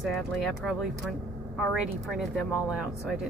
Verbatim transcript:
sadly. I probably print, already printed them all out, so I didn't